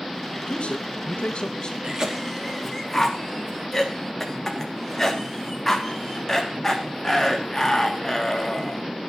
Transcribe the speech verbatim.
Use it. You take some.